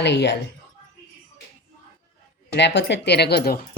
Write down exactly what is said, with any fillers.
వేయాలి, లేకపోతే తిరగదు.